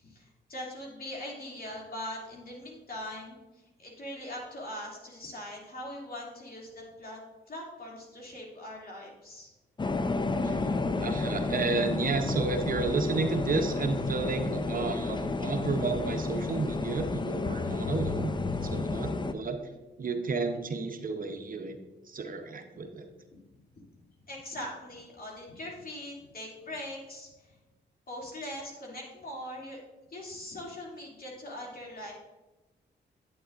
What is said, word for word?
That would be ideal, but in the meantime, it's really up to us to decide how we want to use that plat- platforms to shape our lives. Uh, and yeah, so if you're listening to this and feeling uh, overwhelmed by social media, no, it's not. But you can change the way you interact with it. Exactly. Audit your feed, take breaks, post less, connect more. You, use social media to add your life